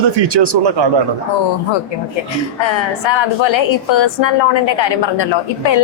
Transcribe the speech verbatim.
Features ഉള്ള കാർഡാണ്. ഓ okay okay sir. അതുപോലെ ഈ പേഴ്സണൽ ലോണിന്റെ കാര്യം പറഞ്ഞല്ലോ, ഇപ്പൊ